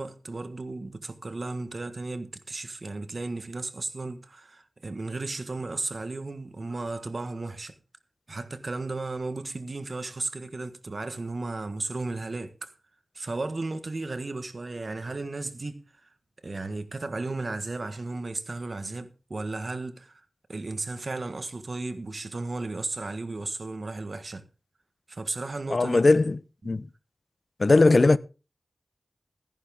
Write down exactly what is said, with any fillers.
وقت برضو بتفكر لها من طريقة تانية، بتكتشف يعني بتلاقي إن في ناس أصلا من غير الشيطان ما يأثر عليهم هما طباعهم وحشة. وحتى الكلام ده ما موجود في الدين، في أشخاص كده كده أنت بتبقى عارف إن هما مصيرهم الهلاك. فبرضو النقطة دي غريبة شوية، يعني هل الناس دي يعني كتب عليهم العذاب عشان هم يستاهلوا العذاب، ولا هل الإنسان فعلا أصله طيب والشيطان هو اللي بيأثر عليه وبيوصله لمراحل وحشة؟ فبصراحة اه النقطة ما دي. ده ما ده اللي بكلمك